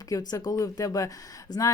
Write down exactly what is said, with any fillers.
Це коли в тебе, знаєш,